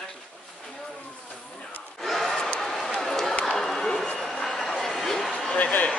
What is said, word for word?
Hey, hey.